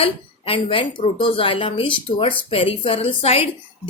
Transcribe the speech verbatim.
and when protoxylem is towards peripheral side,